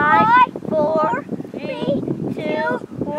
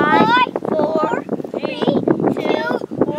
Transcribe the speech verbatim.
Five, four, three, two, one.